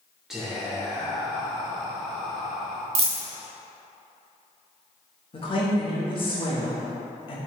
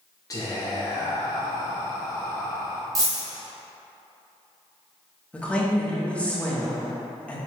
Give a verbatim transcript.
McLean entered the swim